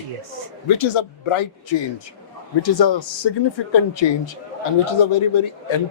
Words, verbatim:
Yes. Which is a bright change, which is a significant change, and which is a very, very